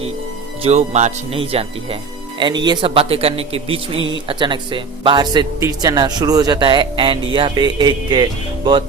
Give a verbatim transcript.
जो मार्च नहीं जानती है। एंड ये सब बातें करने के बीच में ही अचानक से बाहर से तीर चलना शुरू हो जाता है। एंड यहाँ पे एक बहुत